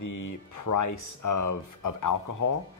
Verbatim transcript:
the price of, of alcohol